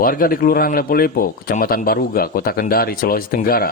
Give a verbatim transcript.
Warga di Kelurahan Lepo-Lepo, Kecamatan Baruga, Kota Kendari, Sulawesi Tenggara,